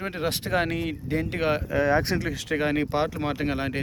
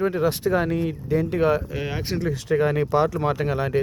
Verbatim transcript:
ఎటువంటి రస్ట్ కానీ dent accidental history కానీ పార్ట్లు మార్చడం అలాంటి